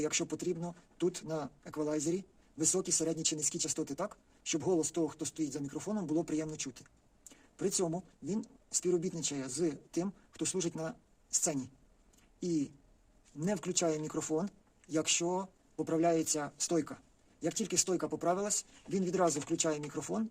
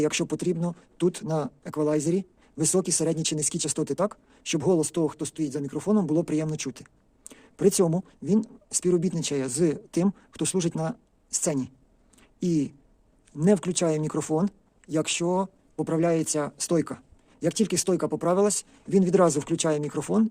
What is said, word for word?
Якщо потрібно, тут на еквалайзері високі, середні чи низькі частоти так, щоб голос того, хто стоїть за мікрофоном, було приємно чути. При цьому він співробітничає з тим, хто служить на сцені. І не включає мікрофон, якщо поправляється стойка. Як тільки стойка поправилась, він відразу включає мікрофон